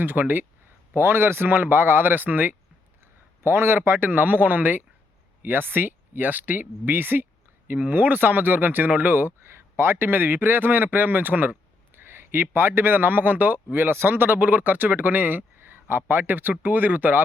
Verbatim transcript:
గుర్తుంచుకోండి, పవన్ గారి సినిమాని బాగా ఆదరిస్తుంది. పవన్ గారి పార్టీని నమ్ముకొని ఉంది. ఎస్సీ, ఎస్టీ, బీసీ ఈ మూడు సామాజిక వర్గానికి చెందిన వాళ్ళు పార్టీ మీద విపరీతమైన ప్రేమ పెంచుకున్నారు. ఈ పార్టీ మీద నమ్మకంతో వీళ్ళ సొంత డబ్బులు కూడా ఖర్చు పెట్టుకొని ఆ పార్టీ చుట్టూ తిరుగుతారు.